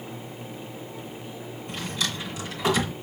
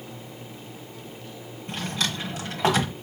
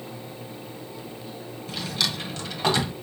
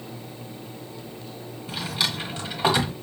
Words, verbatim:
(no speech)